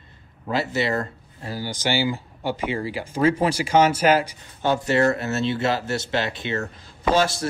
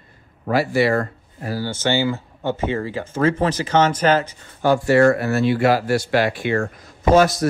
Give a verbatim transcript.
right there. And then the same up here. You got three points of contact up there, and then you got this back here. Plus this